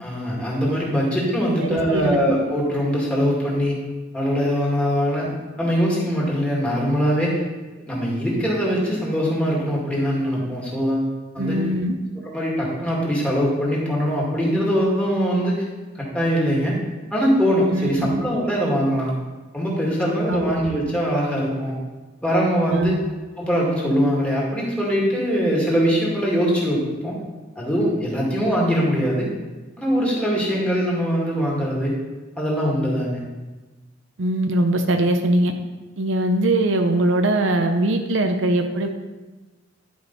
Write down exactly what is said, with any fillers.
ஆ அந்த மாரி பட்ஜெட்ன்னு வந்துட்டா போட்டு ரொம்ப செலவு பண்ணி, அடடா! இத வாங்கலாம், அத வாங்கலாம் நம்ம யோசிக்க மாட்டோம் இல்லையா? நார்மலாவே நம்ம இருக்கிறத வச்சு சந்தோஷமா இருக்கணும் அப்படின்னு தான நெனைப்போம். ஸோ வந்து ம். சொல்ற மாரி டக்குனு அப்படி செலவு பண்ணி பண்ணணும் அப்படிங்கிறது வந்தும் வந்து கட்டாயம் இல்லைங்க. ஆனா தோணும். சரி ம். சம்பளம் வந்தா இத வாங்கலாம். ரொம்ப பெருசா இல்லனாலும் இத ஓ! வாங்கி வச்சா அழகா இருக்கும். வரவங்க வந்து ம். சூப்பரா இருக்குன்னு சொல்லுவாங்களே அப்படின்னு சொல்லிட்டு சில விஷயங்கள யோசிச்சு வைப்போம். அதுவும் எல்லாத்தையும் வாங்கிற முடியாது. ஆனா ஒரு சில விஷயங்கள் நம்ம வந்து வாங்குறது, அதெல்லாம் உண்டுதாங்க. ம். ரொம்ப சரியா சொன்னீங்க. நீங்க வந்து உங்களோட வீட்ல இருக்க எப்படி